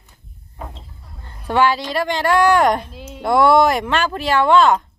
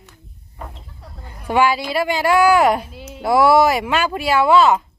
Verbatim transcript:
สวัสดีเด้อแม่เด้อโดยมาผู้เดียววะ